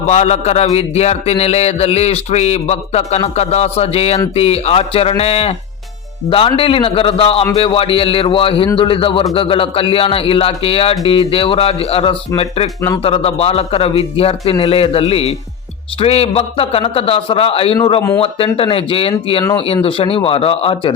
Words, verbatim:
ಬಾಲಕರ ವಿದ್ಯಾರ್ಥಿ ನಿಲಯದಲ್ಲಿ ಶ್ರೀ ಭಕ್ತ ಕನಕದಾಸ ಜಯಂತಿ ಆಚರಣೆ. ದಾಂಡೇಲಿ ನಗರದ ಅಂಬೇವಾಡಿಯಲ್ಲಿರುವ ಹಿಂದುಳಿದ ವರ್ಗಗಳ ಕಲ್ಯಾಣ ಇಲಾಖೆಯ ಡಿ ದೇವರಾಜ್ ಅರಸ್ ಮೆಟ್ರಿಕ್ ನಂತರದ ಬಾಲಕರ ವಿದ್ಯಾರ್ಥಿ ನಿಲಯದಲ್ಲಿ ಶ್ರೀ ಭಕ್ತ ಕನಕದಾಸರ ಐನೂರ ಮೂವತ್ತೆಂಟನೇ ಜಯಂತಿಯನ್ನು ಇಂದು ಶನಿವಾರ ಆಚರಿಸಿದರು.